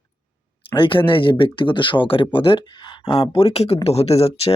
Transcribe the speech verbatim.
এইখানে এই যে ব্যক্তিগত সহকারী পদের পরীক্ষা কিন্তু হতে যাচ্ছে।